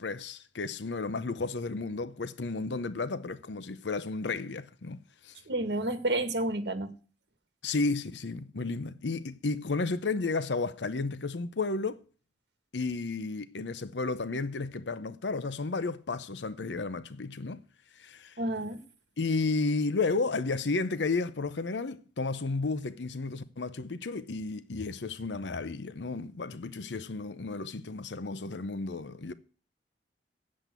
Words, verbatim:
Express, que es uno de los más lujosos del mundo, cuesta un montón de plata, pero es como si fueras un rey viajas, ¿no? Lindo, una experiencia única, ¿no? Sí, sí, sí, muy linda. Y, y con ese tren llegas a Aguascalientes, que es un pueblo, y en ese pueblo también tienes que pernoctar, o sea, son varios pasos antes de llegar a Machu Picchu, ¿no? Ajá. Y luego, al día siguiente que llegas, por lo general, tomas un bus de quince minutos a Machu Picchu y, y eso es una maravilla, ¿no? Machu Picchu sí es uno, uno de los sitios más hermosos del mundo. Yo